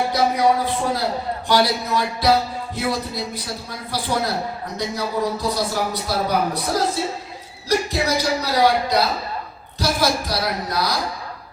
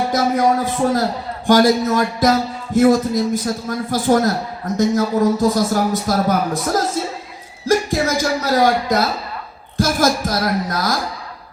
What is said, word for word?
አዳም ሕያው ነፍስ ሆነ። ኋለኛው አዳም ሕይወትን የሚሰጥ መንፈስ ሆነ። አንደኛ ቆሮንቶስ አስራ አምስት አርባ አምስት። ስለዚህ ልክ የመጀመሪያው አዳም ተፈጠረና